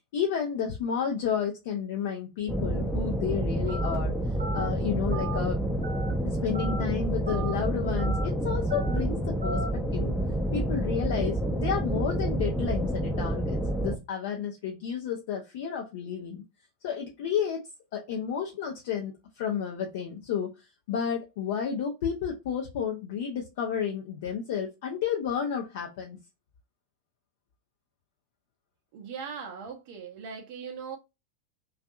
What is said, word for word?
Even the small joys can remind people who they really are. Uh, you know, like a spending time with the loved ones, it also brings the perspective. People realize they are more than deadlines and targets. This awareness reduces the fear of leaving. So it creates a emotional strength from uh, within. So, but why do people postpone rediscovering themselves until burnout happens? Yeah, okay. Like, you know,